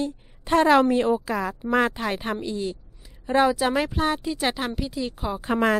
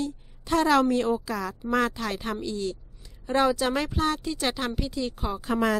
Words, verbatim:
ถ้าเรามีโอกาสมาถ่ายทำอีกเราจะไม่พลาดที่จะทำพิธีขอขมา